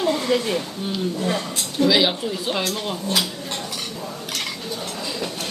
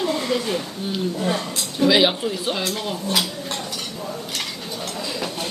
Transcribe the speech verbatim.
먹어도 되지? 음. 왜 약속 있어? 잘 먹어. 응.